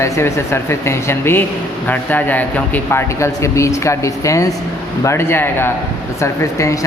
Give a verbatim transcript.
वैसे वैसे surface tension भी घटता जाएगा, क्योंकि पार्टिकल्स के बीच का डिस्टेंस बढ़ जाएगा। तो सरफेस टेंशन